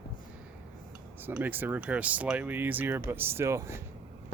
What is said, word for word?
So that makes the repair slightly easier, but still